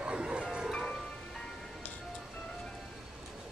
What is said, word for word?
(no speech)